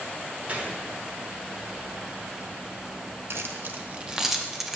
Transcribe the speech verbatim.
(no speech)